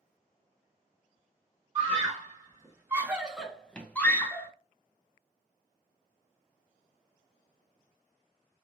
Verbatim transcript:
(no speech)